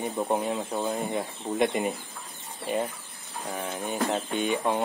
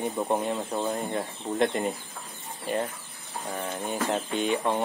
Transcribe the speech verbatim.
Ini bokongnya masuk ya, bulat ini ya. Nah ini sapi ong